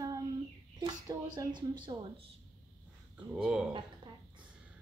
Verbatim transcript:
some pistols and some swords. Cool. And some backpacks.